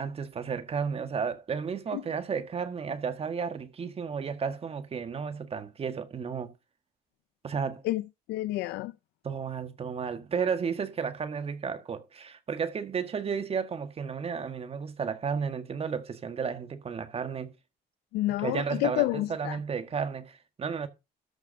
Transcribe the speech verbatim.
antes para hacer carne, o sea, el mismo pedazo de carne allá sabía riquísimo y acá es como que no, eso tan tieso, no, o sea, En serio. todo mal, todo mal, pero si dices que la carne es rica, co- porque es que de hecho yo decía como que no, mira, a mí no me gusta la carne, no entiendo la obsesión de la gente con la carne, que hayan ¿No? ¿Y qué te restaurantes gusta? solamente de carne, no, no, no,